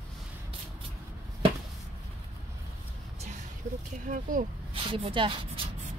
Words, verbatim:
자, 이렇게 하고 어디 보자.